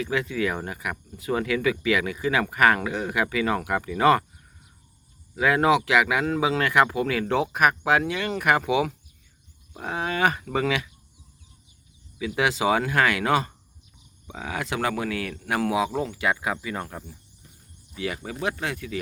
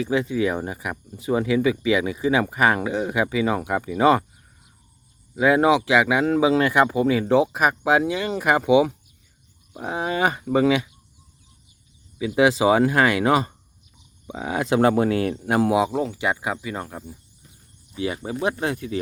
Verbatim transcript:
เลยทีเดียวนะครับส่วนเห็นเปียกๆนี่คือน้ำค้างเด้อครับพี่น้องครับนี่เนาะและนอกจากนั้นเบิ้งนะครับผมนี่ดกคักปันยังครับผมป้าเบิ้งเนี่ยเป็นเตอร์สอนให้เนาะป้าสำหรับมื้อนี้น้ำหมอกลงจัดครับพี่น้องครับเปียกไปเบิดเลยทีเดียว